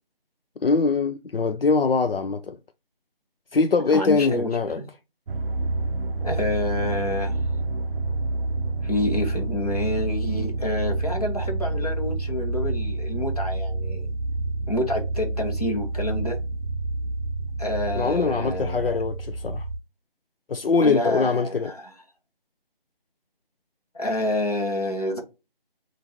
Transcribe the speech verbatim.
إمم، إمم، نودّيه مع بعض عامةً. في طَب ما إيه عنديش تاني أي في مشكلة. دماغك؟ آآ في إيه في دماغي، آآ في حاجات باحب أعمل لها rewatch من باب ال المتعة يعني، متعة التمثيل والكلام ده. أنا عمري ما عملت آآ لحاجة rewatch بصراحة، بس قُل أنت، قُل لا عملت ليه؟ آآ